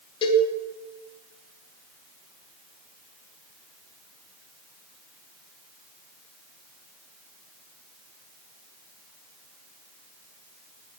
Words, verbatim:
(no speech)